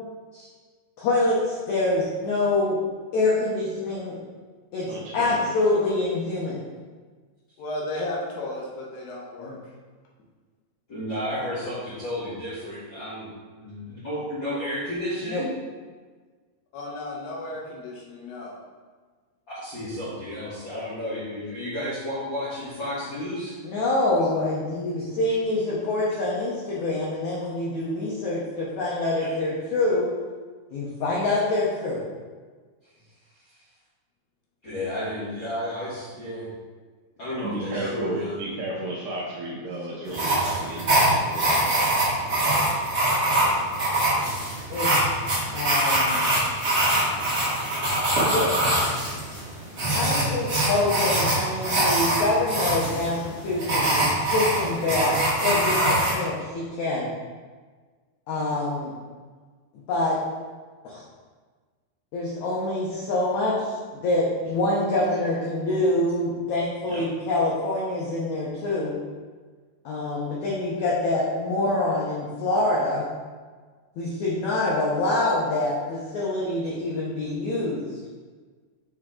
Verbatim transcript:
toilets, there's no air conditioning. It's absolutely inhuman. Well, they have toilets, but they don't work. No, I heard something totally different. Um, no, no air conditioning. Nope. Oh no, no air conditioning. No. I see something else. I don't know. You, you guys wa- watching Fox News? No, uh, you see these reports on Instagram, and then when you do research to find out if they're true, you find out they're true. Yeah, I didn't. Yeah, I, I s- yeah. I don't know if Be that's true careful. or not. Be careful with Fox Read though. It's really propaganda. Um, but there's only so much that one governor can do. Thankfully, California's in there too. Um, but then you've got that moron in Florida who should not have allowed that facility to even be used.